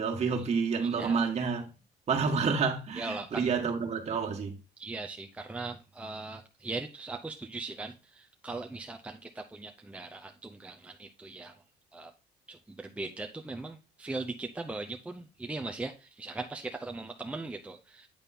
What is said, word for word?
Hobi-hobi yang Iya. normalnya para-para Iyalah kan. pria atau para cowok sih. Iya sih, karena uh, ya itu aku setuju sih kan. Kalau misalkan kita punya kendaraan tunggangan itu yang uh, berbeda tuh memang feel di kita bawahnya pun ini ya Mas ya. Misalkan pas kita ketemu sama temen gitu,